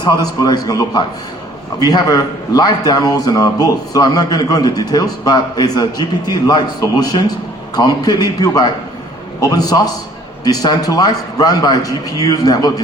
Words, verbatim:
How this product is going to look like. We have a live demos in our booth, so I'm not going to go into details, but it's a G P T-like solution, completely built by open source, decentralized, run by G P Us, network